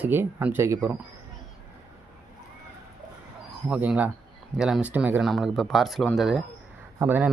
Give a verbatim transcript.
அனுப்பிச்சி வைக்க போகிறோம். ஓகேங்களா, இதெல்லாம் மிஸ்ட் மேக்கர் நம்மளுக்கு இப்போ பார்சல் வந்தது. பார்த்திங்கன்னா